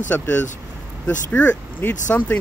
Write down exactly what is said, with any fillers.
concept is the spirit needs something